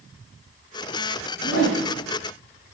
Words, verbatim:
(no speech)